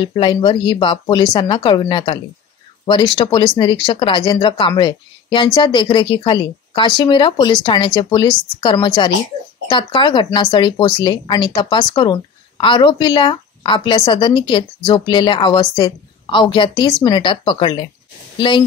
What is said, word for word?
हेल्पलाईनवर ही बाब पोलिसांना कळविण्यात आली। वरिष्ठ पोलीस निरीक्षक राजेंद्र कांबळे यांच्या देखरेखीखाली काशीमीरा पोलीस ठाण्याचे पोलीस कर्मचारी तात्काळ घटनास्थळी पोहोचले आणि तपास करून आरोपीला आपल्या सदनिकेत झोपलेल्या अवस्थेत अवघ्या तीस मिनिटात पकडले।